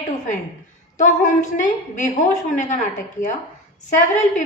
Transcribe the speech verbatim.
To फेंट। तो Holmes ने बेहोश होने का नाटक किया। सेवरल